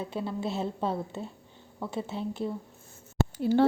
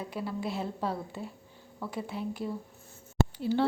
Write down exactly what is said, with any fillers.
ಅದಕ್ಕೆ ನಮಗೆ ಹೆಲ್ಪ್ ಆಗುತ್ತೆ. Okay, thank you. ಇನ್ನೊಂದು